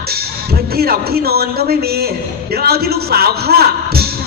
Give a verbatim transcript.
ที่หลับที่นอนก็ไม่มีเดี๋ยวเอาที่ลูกสาวข้า